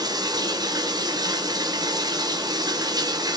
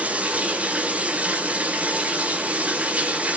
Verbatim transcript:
(no speech)